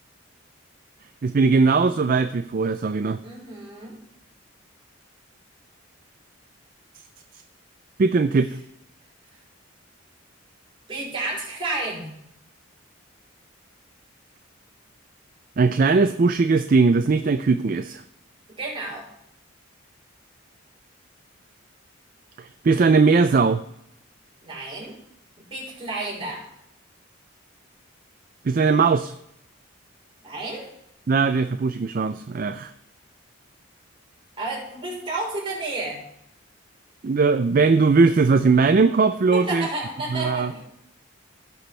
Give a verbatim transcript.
Jetzt bin ich genauso weit wie vorher, sage ich noch. Mhm. Bitte einen Tipp. Bin ganz klein. Ein kleines, buschiges Ding, das nicht ein Küken ist. Genau. Bist du eine Meersau? Nein, bin kleiner. Bist du eine Maus? Nein. Nein, den verbuschigen Schwanz. Ach. Aber du bist ganz in der Nähe. Wenn du wüsstest, was in meinem Kopf los ist. Ja.